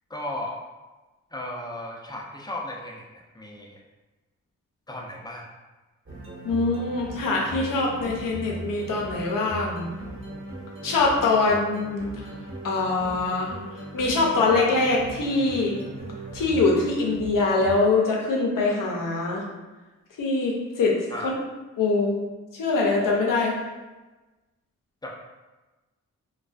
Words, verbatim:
ก็เอ่อฉากที่ชอบใน Tenet เนี่ยมีตอนไหนบ้างอืมฉากที่ชอบในเทนเน็ตมีตอนไหนบ้างชอบตอนเอ่อมีชอบตอนแรกๆที่ที่อยู่ที่อินเดียแล้วจะขึ้นไปหาที่เสร็จอ่าเขาโอ้ชื่ออะไรนะจำไม่ได้ กับ